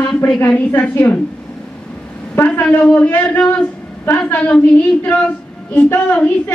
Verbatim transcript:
Precarización. Pasan los gobiernos, pasan los ministros y todos dicen